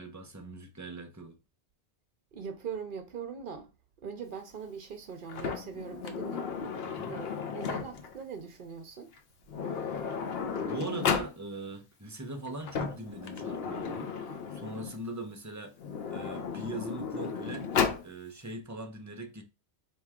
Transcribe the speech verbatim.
Galiba sen müzikle alakalı. Yapıyorum yapıyorum da önce ben sana bir şey soracağım. Bunu seviyorum dedin ya. Nizel hakkında ne düşünüyorsun? Bu arada e, lisede falan çok dinledim şarkıları. Sonrasında da mesela e, bir yazımı komple e, şey falan dinleyerek